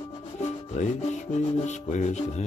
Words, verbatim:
Place me the squares.